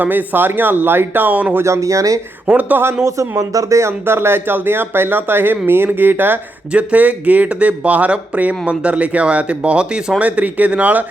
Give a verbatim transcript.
ਸਮੇਂ ਸਾਰੀਆਂ ਲਾਈਟਾਂ ਔਨ ਹੋ ਜਾਂਦੀਆਂ ਨੇ। ਹੁਣ ਤੁਹਾਨੂੰ ਉਸ ਮੰਦਿਰ ਦੇ ਅੰਦਰ ਲੈ ਚੱਲਦੇ ਹਾਂ। ਪਹਿਲਾਂ ਤਾਂ ਇਹ ਮੇਨ गेट है जिथे गेट के बाहर प्रेम मंदिर लिखा हुआ है, तो बहुत ही सोहने तरीके दे नाल